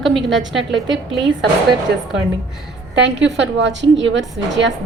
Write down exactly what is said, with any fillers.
మీకు నచ్చినట్లయితే please subscribe చేసుకోండి. Thank you for watching yours Vijaya's.